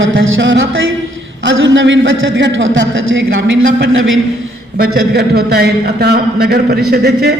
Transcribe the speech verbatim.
शहरातही अजून नवीन बचत गट होतात, त्याचे ग्रामीणला पण नवीन बचत गट होत आहेत. आता नगर परिषदेचे